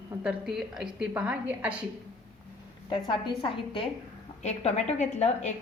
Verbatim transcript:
तर ती ती पहा ही अशी. त्यासाठी साहित्य: एक टोमॅटो घेतलं, एक